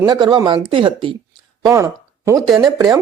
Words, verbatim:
લગ્ન કરવા માંગતી હતી, પણ હું તેને પ્રેમ